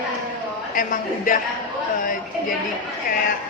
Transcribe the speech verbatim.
emang udah uh, jadi kayak